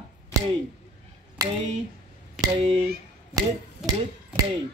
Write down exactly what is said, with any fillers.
A A A bit bit A